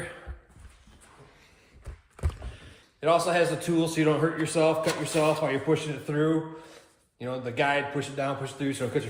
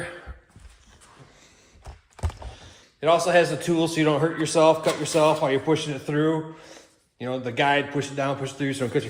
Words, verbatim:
It also has the tool so you don't hurt yourself, cut yourself while you're pushing it through. You know, the guide, push it down, push it through so don't cut your